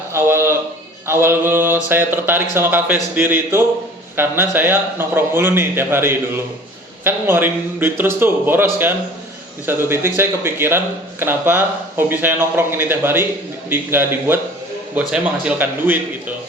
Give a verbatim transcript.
awal awal saya tertarik sama kafe sendiri itu karena saya nongkrong mulu nih tiap hari dulu. Kan ngeluarin duit terus tuh, boros kan. Di satu titik saya kepikiran kenapa hobi saya nongkrong ini tiap hari di, nggak dibuat buat saya menghasilkan duit gitu.